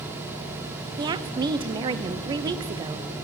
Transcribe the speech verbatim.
He asked me to marry him three weeks ago.